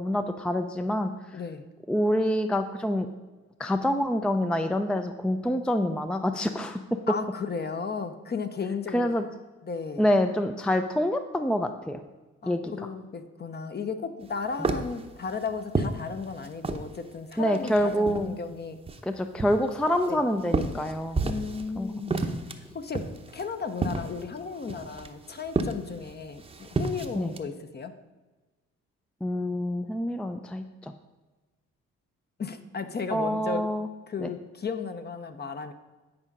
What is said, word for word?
문화도 다르지만 네. 우리가 좀 가정 환경이나 이런 데에서 공통점이 많아 가지고 아 그래요? 그냥 개인적으로 그래서 네. 네 좀 잘 통했던 것 같아요, 아, 얘기가. 그러겠구나. 이게 꼭 나랑 다르다고 해서 다 다른 건 아니고 어쨌든 사람 네, 결국 환경이 그죠. 결국 사람 네. 사는 데니까요. 음, 그런 거 같아요. 혹시 캐나다 문화랑 우리 한국 문화랑 차이점 중에 흥미로운 네. 거 있으세요? 음, 흥미로운 차이점. 아 제가 어... 먼저 그 네. 기억나는 거 하나 말하니까